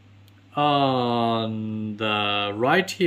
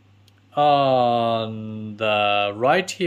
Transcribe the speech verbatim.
On the right here